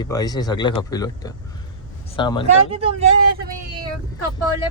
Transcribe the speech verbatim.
पैसे सगळे खपतील वाटतं सामान. तुमच्या मी खपवले